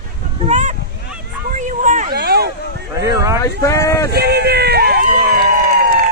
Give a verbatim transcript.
Score you one. Right here, Ron. Nice pass.